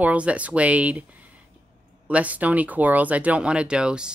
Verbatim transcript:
corals that swayed, less stony corals. I don't want to dose.